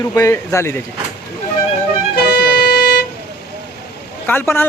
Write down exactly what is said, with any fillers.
रुपये झाले त्याचे. काल पण